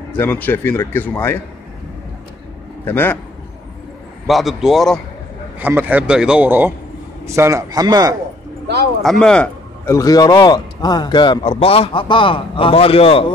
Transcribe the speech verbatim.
زي ما انتم شايفين، ركزوا معايا. تمام. بعد الدواره محمد هيبدا يدور اهو. سنه محمد محمد الغيارات آه. كام؟ أربعة؟ أربعة آه. أربعة غيار.